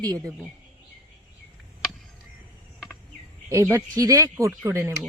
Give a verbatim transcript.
দিয়ে দেব। এবার চিড়ে কোট করে নেব।